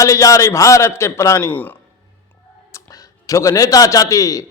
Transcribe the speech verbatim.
ले जा रही भारत के प्राणी, क्योंकि नेता चाहते